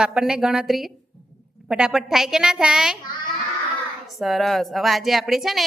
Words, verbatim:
આપણને ગણતરી ફટાફટ થાય કે ના થાય? સરસ. હવે આજે આપણે છે ને